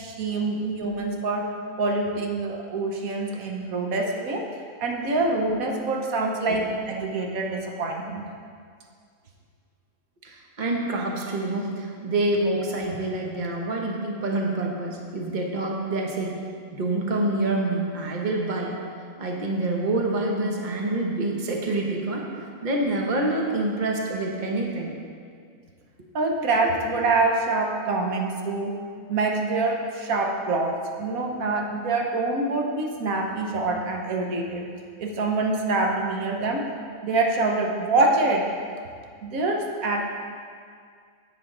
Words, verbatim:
shame humans for polluting uh, oceans in rudest way, and their rudeness what sounds like educated disappointment. And crabs too, you know, they walk sideways like they are avoiding people on purpose. If they talk, they're saying, "Don't come near me, I will bite." I think their whole vibe is angry beach security guard. They never look impressed with anything. Uh, crabs would have sharp comments to match their sharp claws. You know, now their tone would be snappy, short, and irritated. If someone stabbed near them, they had shouted, "Watch it!" Their act